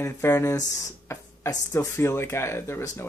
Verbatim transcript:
And in fairness, I, I still feel like I, there was no